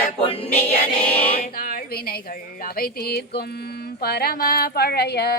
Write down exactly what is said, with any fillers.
பொன்னியனே தாழ்வினைகள் அவை தீர்க்கும் பரம பழைய